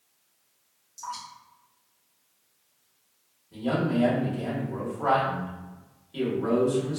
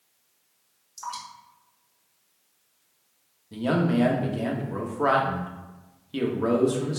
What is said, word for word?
The young man began to grow frightened. He arose from his